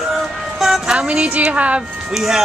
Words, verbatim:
How many do you have? We have